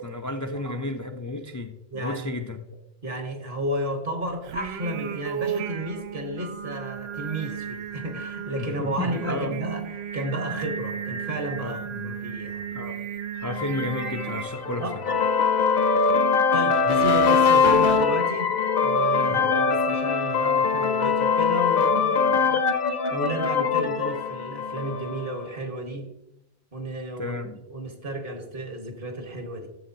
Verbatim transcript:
الأمل ده فيلم جميل، بحبه، بموت فيه بموت فيه يعني جدا. يعني هو يعتبر احلى من يعني الباشا تلميذ كان لسه تلميذ فيه. لكن ابو علي بقى كان اه بقى كان بقى خبره، كان فعلا بقى خبره فيه يعني. اه اه فيلم جميل جدا، ارشحه لك فعلا. طيب هسيبك بس يا محمد دلوقتي، وهبقى بس عشان هعمل حاجه دلوقتي وكده و... ونرجع نتكلم تاني في الافلام الجميله والحلوه دي، ون... ون... تمام. ونسترجع الاست- الذكريات الحلوه دي.